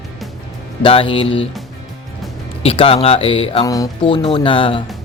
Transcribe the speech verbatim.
Dahil ika nga eh, ang puno na